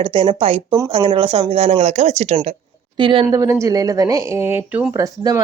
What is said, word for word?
അടുത്ത് തന്നെ പൈപ്പും അങ്ങനെയുള്ള സംവിധാനങ്ങളൊക്കെ വെച്ചിട്ടുണ്ട്. തിരുവനന്തപുരം ജില്ലയിൽ തന്നെ ഏറ്റവും പ്രസിദ്ധമായ